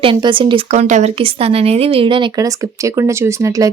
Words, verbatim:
ten percent discount ఎవరికి ఇస్తాను అనేది వీడియోని ఎక్కడ స్కిప్ చేయకుండా చూసినట్లయితే